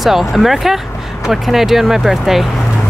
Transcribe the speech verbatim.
So, America, what can I do on my birthday?